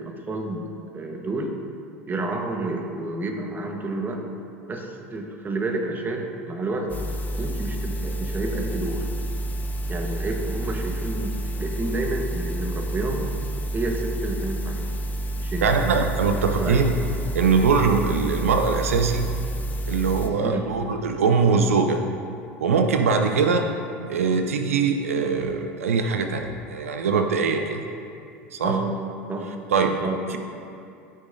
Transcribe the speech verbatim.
الأطفال آآ دول يرعاهم وي ويبقى معاهم طول الوقت، بس خلّي بالِك عشان مع الوقت أنتِ مش هتبقى مش هيبقى ليكِ دور، يعني هيبقوا هُم شايفين شايفين دايمًا إن اللي مربياهم هي الست اللي كانت معاهم، مش أنتِ. يعني إحنا متفقين إن دور ال المرأة الأساسي اللي هو إمم. دور الأم والزوجة، وممكن بعد كده آآ تيجي آآ أي حاجة تانية، يعني ده مبدئيًا كده، صح؟ آه، صح، طيب آه. في